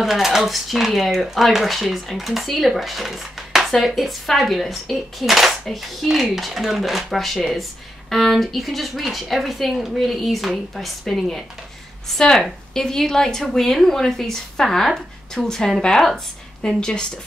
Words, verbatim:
other e l f Studio eye brushes and concealer brushes. So it's fabulous. It keeps a huge number of brushes and you can just reach everything really easily by spinning it. So if you'd like to win one of these fab tool turnabouts, then just